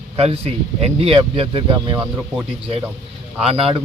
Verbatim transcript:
కలిసి ఎన్డీఏ అభ్యర్థిగా మేమందరూ పోటీ చేయడం ఆనాడు